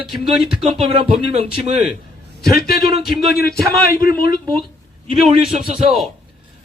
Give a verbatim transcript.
김건희 특검법이라는 법률 명칭을 절대적으로 김건희는 차마 입을 못, 못, 입에 올릴 수 없어서